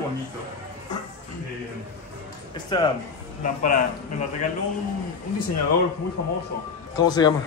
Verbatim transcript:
bonito. Eh, esta lámpara me la regaló un, un diseñador muy famoso. ¿Cómo se llama?